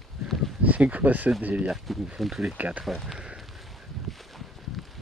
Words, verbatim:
C'est quoi ce délire qu'ils nous font tous les quatre?